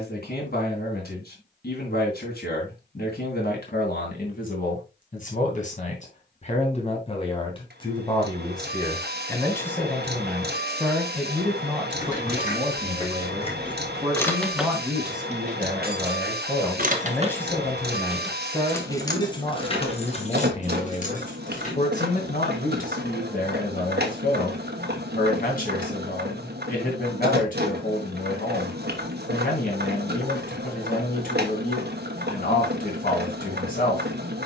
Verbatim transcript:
As they came by an hermitage, even by a churchyard, there came the knight Garlon invisible, and smote this knight, Perin de Montbeliard, through the body with a spear. And then she said unto the knight, Sir, it needeth not to put me to more painful labour, for it seemeth not you to speed it there as I have failed. And then she said unto the knight, Sir, it needeth not to put me to more painful labour, for it seemeth not you to speed it there as I have failed. Peradventure, said Balin, it had been better to have holden you at home, for many a man deemeth to put his enemy to the relief, and oft it falleth to himself.